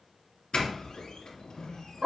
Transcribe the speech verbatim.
(no speech)